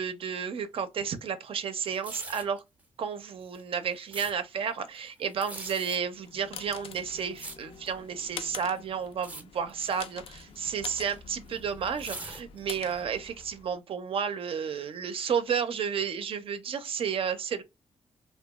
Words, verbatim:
de quand est-ce que la prochaine séance, alors quand vous n'avez rien à faire, et ben vous allez vous dire viens on essaie, viens on essaie ça, viens on va voir ça, c'est c'est un petit peu dommage, mais euh, effectivement pour moi le, le sauveur je vais je veux dire c'est euh, c'est